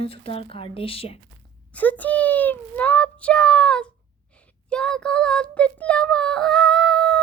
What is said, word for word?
tutar kardeşim. Steve, ne yapacağız? Yakalandık lava.